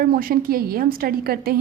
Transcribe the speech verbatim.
Motion की है, ये हम स्टडी करते हैं।